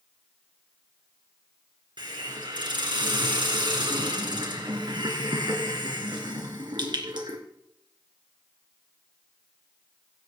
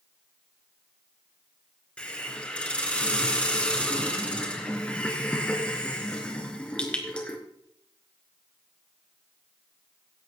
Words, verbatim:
(no speech)